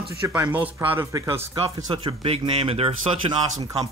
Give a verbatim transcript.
sponsorship I'm most proud of because Scuf is such a big name and they're such an awesome company.